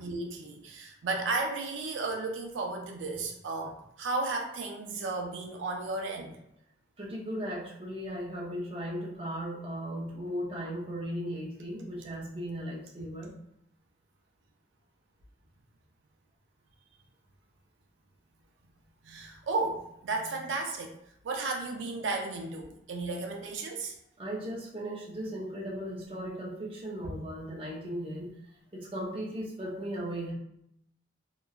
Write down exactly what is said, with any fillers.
lately, but I'm really uh, looking forward to this. Um, how have things uh, been on your end? Pretty good, actually. I have been trying to carve out more time for reading lately, which has been a lifesaver. Oh, that's fantastic. What have you been diving into? Any recommendations? I just finished this incredible historical fiction novel, The Nightingale. It's completely swept me away.